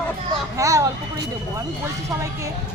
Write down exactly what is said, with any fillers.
হ্যাঁ অল্প করেই দেবো। আমি বলছি সবাইকে